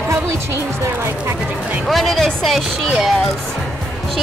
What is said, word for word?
Probably change their like packaging thing. What do they say she is? She